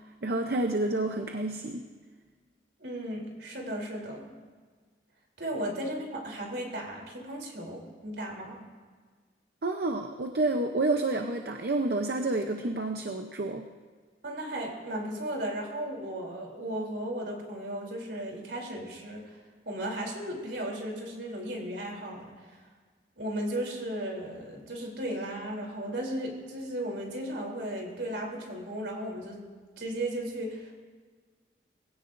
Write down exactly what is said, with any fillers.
然后他也觉得就很开心。嗯，是的，是的。对，我在这边还会打乒乓球，你打吗？哦，我对我我有时候也会打，因为我们楼下就有一个乒乓球桌。啊，那还蛮不错的。然后我我和我的朋友就是一开始是我们还是比较是就是那种业余爱好嘛，我们就是就是对拉，然后但是就是我们经常会对拉不成功，然后我们就直接就去